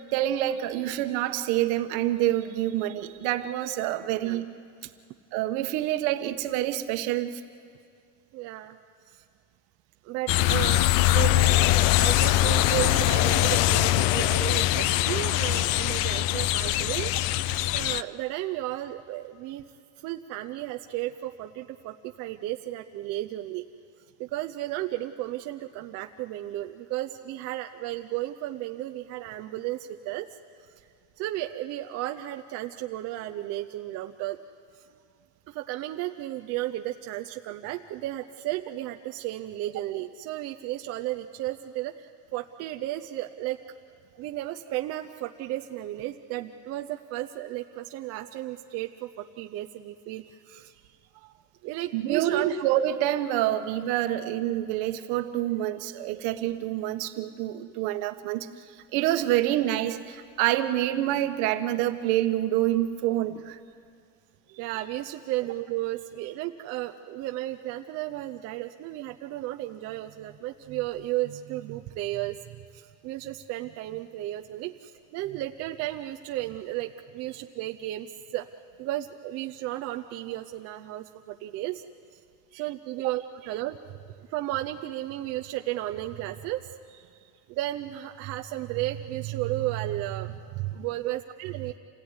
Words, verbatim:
telling like uh, you should not say them and they would give money. That was uh, very uh, we feel it like it's a very special. Yeah, but uh, when I just want to uh, when I just see uh, my grandfather passed away, uh, the time we all we full family has stayed for forty to forty-five days in that village only, because we are not getting permission to come back to Bangalore, because we had while going from Bangalore we had ambulance with us, so we, we all had a chance to go to our village in lockdown. For coming back, we did not get the chance to come back. They had said we had to stay in village only. So we finished all the rituals. It was forty days. Like we never spent our forty days in a village. That was the first, like first and last time we stayed for forty days. We feel like we used not. During COVID time, uh, we were in village for two months, exactly two months, two two two and a half months. It was very nice. I made my grandmother play Ludo in phone. Yeah, we used to play Ludos. We, like, uh, we, my grandfather was died also. No, we had to do not enjoy also that much. We were, used to do prayers. We used to spend time in prayers only. Then little time we used to en- like we used to play games uh, because we used to not on T V also in our house for forty days. So T V was not allowed. From morning till evening, we used to attend online classes. Then ha- have some break. We used to go to our uh, Bolwas and we